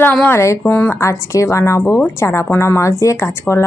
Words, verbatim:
আসসালামু আলাইকুম। আজকে বানাবো চারাপোনা মাছ দিয়ে কাঁচকলা